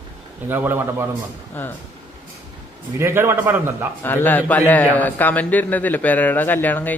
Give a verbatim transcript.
നിങ്ങളെ പോലെ മട്ടപ്പാറൊന്നല്ല. വീഡിയോക്കാർ മട്ടപ്പാറൊന്നല്ല. അല്ല, പല കമന്റ് വരുന്നതില്ല പേരുടെ കല്യാണം